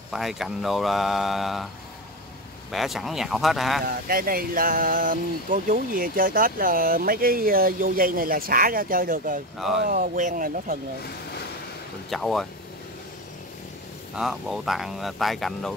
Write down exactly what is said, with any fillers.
Tay cành đồ là bẻ sẵn nhạo hết hả? À, cái này là cô chú gì chơi Tết là mấy cái vô dây này là xả ra chơi được rồi, rồi. Nó quen rồi, nó thần rồi. Mình chậu rồi. Đó, bộ tàn tay cành đồ